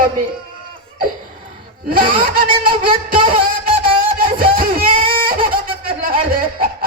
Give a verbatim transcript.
ಸ್ವಾಮಿ, ನಾನು ನಿನ್ನ ಬಿಟ್ಟು ಹೋಗಲಾರೆ ಸ್ವಾಮಿ, ಹೋಗಲಾರೆ.